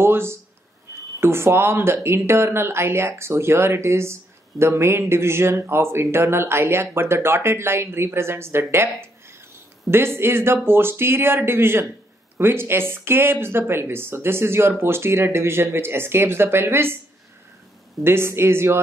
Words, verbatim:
to form the internal iliac. So here it is the main division of internal iliac, but the dotted line represents the depth. This is the posterior division which escapes the pelvis. So this is your posterior division which escapes the pelvis. This is your